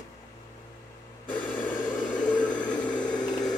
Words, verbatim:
(no speech)